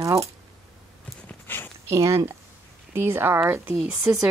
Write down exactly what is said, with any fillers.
out. And these are the scissors